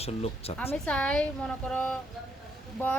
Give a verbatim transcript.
লোক চাচ্ছে আমি চাই মনে করো